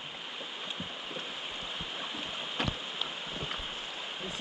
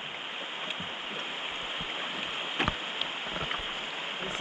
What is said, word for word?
(no speech)